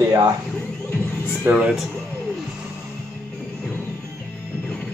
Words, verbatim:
Yeah. Spirit.